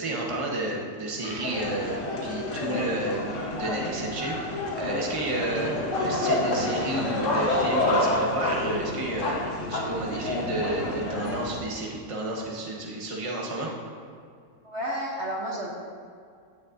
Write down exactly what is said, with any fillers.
En parlant de, de séries euh, puis tout le de Netflix and chill, euh, est-ce qu'il y a un style de série ou de film que tu préfères? Est-ce qu'il y a, je sais pas, des films de, de tendance ou des séries de tendance que tu, tu, tu regardes en ce moment? Ouais, alors moi j'aime